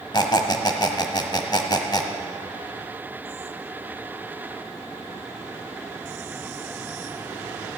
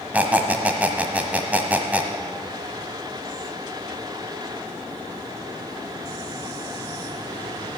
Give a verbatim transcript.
(no speech)